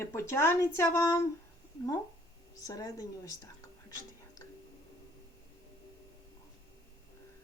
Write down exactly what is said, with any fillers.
Потягнеться вам, ну, всередині ось так.